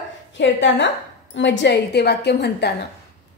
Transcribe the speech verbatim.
खेळताना मजा येईल ते वाक्य म्हणताना.